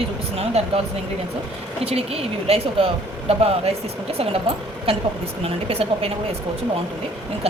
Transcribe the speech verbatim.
చూపిస్తున్నాను. దానికి కావాల్సిన ఇంగ్రీడియంట్స్ కిచిడికి ఇవి రైస్ ఒక డబ్బా రైస్ తీసుకుంటే సగం డబ్బా కందిపప్పు తీసుకున్నానండి. పెసరపప్పు అయినా కూడా వేసుకోవచ్చు, బాగుంటుంది. ఇంకా